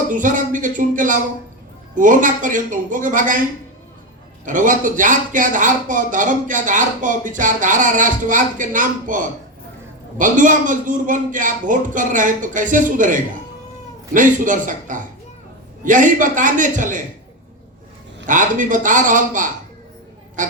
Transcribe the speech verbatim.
दूसरा आदमी के चुन के लाओ, वो ना करिए तो उनको के भगाई। रउआ तो जात के आधार पर, धर्म के आधार पर, विचारधारा राष्ट्रवाद के नाम पर बंधुआ मजदूर बन के आप वोट कर रहे हैं, तो कैसे सुधरेगा? नहीं सुधर सकता है। यही बताने चले, आदमी बता रहा बा